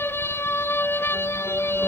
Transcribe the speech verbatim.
(no speech)